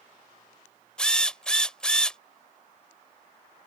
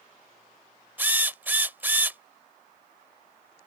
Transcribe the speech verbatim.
(no speech)